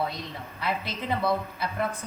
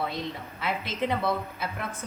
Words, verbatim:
oil now. I have taken about approximately